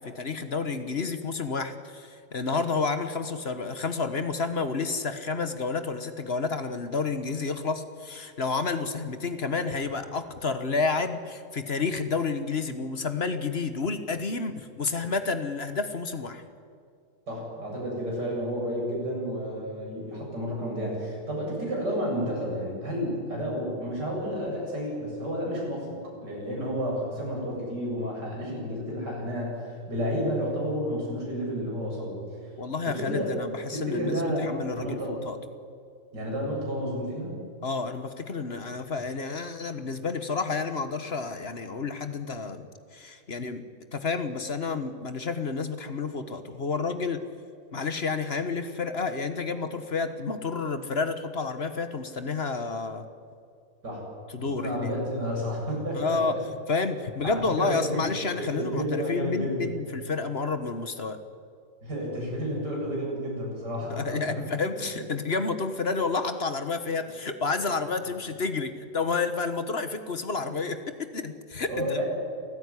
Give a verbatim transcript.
في تاريخ الدوري الانجليزي في موسم واحد. النهارده هو عامل خمسة وأربعين مساهمه ولسه خمس جولات ولا ست جولات على ما الدوري الانجليزي يخلص. لو عمل مساهمتين كمان هيبقى اكتر لاعب في تاريخ الدوري الانجليزي بمسماه الجديد والقديم مساهمه للاهداف في موسم واحد. صح، اعتقد كده فعلا هو قريب جدا ويحطم الرقم ده يعني. طب تفتكر اداؤه مع المنتخب يعني، هل اداؤه مش هقول اداء سيء بس هو اداء مش موفق، لان هو خسرنا بطولات كتير وما حققناش الانجازات اللي حققناها بلعيبه يعتبروا ما وصلوش للليفل اللي هو وصل له. والله يا خالد تفتكر انا بحس ان تفتكر الناس ده بتحمل الراجل فوق غلطه، طاقته. يعني ده غلطه هو مظلوم فيها؟ اه انا بفتكر ان انا ف... يعني انا أنا بالنسبه لي بصراحه يعني ما اقدرش يعني اقول لحد انت يعني انت فاهم، بس انا انا شايف ان الناس بتحمله فوق طاقته. هو الراجل معلش يعني هيعمل ايه في فرقه؟ يعني انت جايب موتور فيات، موتور فيراري تحطه على العربيه فيات ومستنيها صح، تدور تدور يعني. عربيات صح. اه فاهم بجد والله يا اسطى، معلش يعني خلينا التشبيه ده معترفين، جامد مين مين جدا. في الفرقه مقرب من المستوى. التشبيه اللي انت قلته ده جامد جدا بصراحه. يعني فاهم، انت جايب موتور فيراري والله حاطه على العربيه فيات وعايز العربيه تمشي تجري، طب ما الموتور هيفك ويسيب العربيه. هو انت فعلا